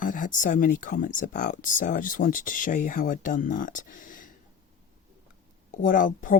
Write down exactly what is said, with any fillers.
I'd had so many comments about, so I just wanted to show you how I'd done that. What I'll probably